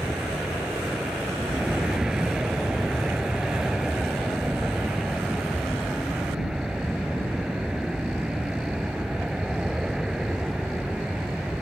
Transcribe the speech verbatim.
(no speech)